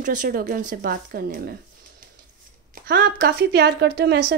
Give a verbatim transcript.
Interested हो गए उनसे बात करने में। हाँ, आप काफ़ी प्यार करते हो, मैं ऐसा